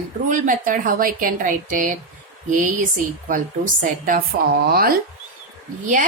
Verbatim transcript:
Rule method, how I can write it? A is equal to set of all